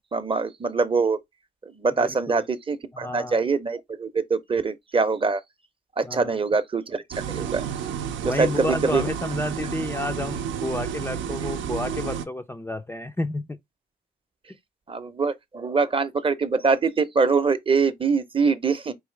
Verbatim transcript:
म- मतलब वो बता बिल्कुल। समझाती थी कि पढ़ना हाँ, चाहिए, नहीं पढ़ोगे तो फिर क्या होगा, अच्छा नहीं हाँ, होगा, फ्यूचर अच्छा नहीं होगा। तो वही शायद कभी बुआ तो कभी। हमें समझाती थी, आज हम बुआ के लड़कों को, बुआ के बच्चों को समझाते हैं। अब वो बुआ कान पकड़ के बताती थी, पढ़ो ए बी सी डी।